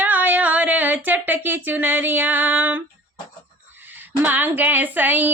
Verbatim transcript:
और चटकी चुनरिया मांगे सैया